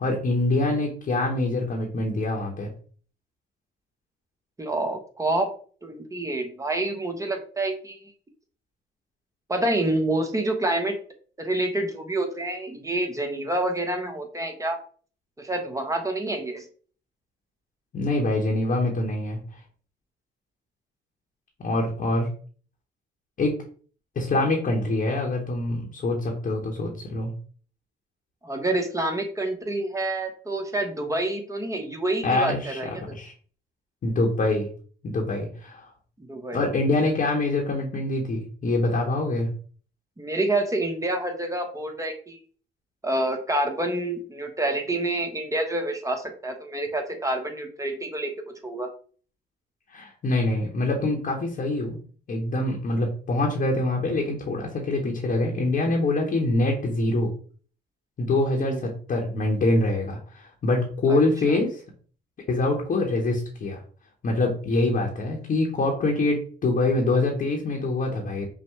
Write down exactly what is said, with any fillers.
और इंडिया ने क्या मेजर कमिटमेंट दिया वहां पे? कॉप ट्वेंटी एट भाई, मुझे लगता है कि पता नहीं, मोस्टली जो क्लाइमेट रिलेटेड जो भी होते हैं ये जेनीवा वगैरह में होते हैं क्या? तो शायद वहां तो नहीं है ये। नहीं भाई, जेनीवा में तो नहीं है। और और एक इस्लामिक कंट्री है, अगर तुम सोच सकते हो तो सोच लो। अगर इस्लामिक कंट्री है तो शायद दुबई तो नहीं है? यूएई की बात कर रहा है क्या तू? ऐश, दुबई। दुबई। दुबई। और इंडिया ने क्या मेजर कमिटमेंट दी थी, ये बता पाओगे? मेरे ख्याल से इंडिया हर जगह बोल रहा है कि कार्बन न्यूट्रलिटी में इंडिया जो है विश्वास रखता है, तो मेरे ख्याल से कार्बन न्यूट्रलिटी को लेके कुछ होगा। नहीं नहीं, मतलब तुम काफी सही हो, एकदम मतलब पहुंच गए थे वहां पे, लेकिन थोड़ा सा के लिए पीछे रह गए। इंडिया ने बोला कि नेट जीरो दो हज़ार सत्तर मेंटेन रहेगा, बट कोल अच्छा। फेज फेज आउट को रेजिस्ट किया। मतलब यही बात है कि कॉप ट्वेंटी एट दुबई में दो हज़ार तेईस में तो हुआ था भाई।